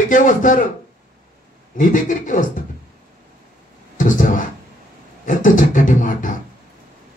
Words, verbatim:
నీకేం వస్తారు? నీ దగ్గరికి వస్తారు. చూసావా ఎంత చక్కటి మాట.